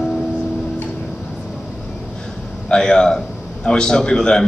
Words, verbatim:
I, uh, I always tell people that I'm